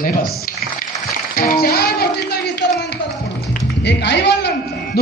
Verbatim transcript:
नाही बस चार गोष्टींचा विस्तार माणसाला पडतो. एक आई वडिलांचा,